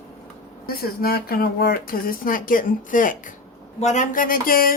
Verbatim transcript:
This is not going to work because it's not getting thick. What I'm going to do